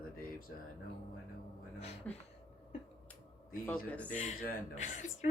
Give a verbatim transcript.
The Daves I know, I know, I know. These Focus. Are the Daves I know.